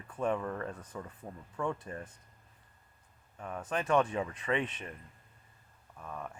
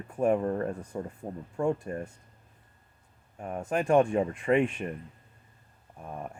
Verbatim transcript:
clever as a sort of form of protest, uh, Scientology arbitration uh,